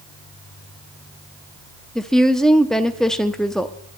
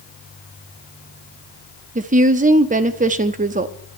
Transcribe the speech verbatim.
Diffusing beneficent result.